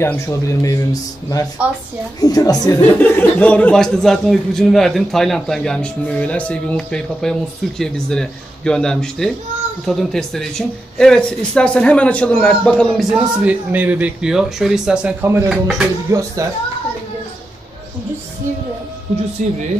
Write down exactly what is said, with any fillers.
Gelmiş olabilir meyvemiz Mert. Asya. Asya'da. Doğru, başta zaten o ipucunu verdim. Tayland'dan gelmiş bu meyveler. Sevgili Umut Bey Papaya Muz Türkiye bizlere göndermişti. Bu tadım testleri için. Evet, istersen hemen açalım Mert. Bakalım bize nasıl bir meyve bekliyor. Şöyle istersen kamerada onu şöyle bir göster. Ucu sivri. Ucu sivri.